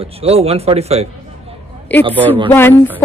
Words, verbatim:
Oh, one forty-five. It's about one forty-five.